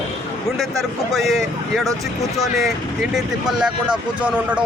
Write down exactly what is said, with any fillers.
గుండె తరుక్కుపోయి ఏడొచ్చి కూర్చొని తిండి తిప్పలు లేకుండా కూర్చొని ఉండడం